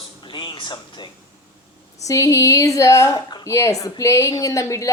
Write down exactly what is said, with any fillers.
playing something. See, he is uh, yes playing in the middle